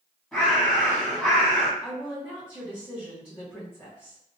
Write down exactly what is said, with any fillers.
I will announce your decision to the princess.